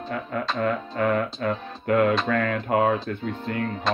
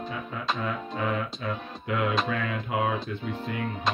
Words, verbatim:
Uh, uh, uh, uh, uh, the grand heart as we sing.